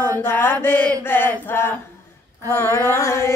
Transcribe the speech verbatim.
ਦਾ ਵੇ ਪੈਸਾ ਖਾਣਾ